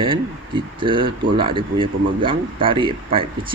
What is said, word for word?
Dan kita tolak dia punya pemegang, tarik pipe kecil.